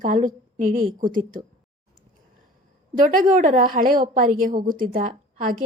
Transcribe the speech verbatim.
ಕಾಲು ನೀಡಿ ಕೂತಿತ್ತು. ದೊಡ್ಡಗೌಡರ ಹಳೆ ಒಪ್ಪಾರಿಗೆ ಹೋಗುತ್ತಿದ್ದ ಹಾಗೆ